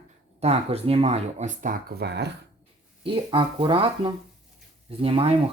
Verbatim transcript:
Також знімаю ось так вверх і акуратно знімаємо